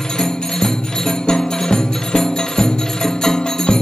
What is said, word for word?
(no speech)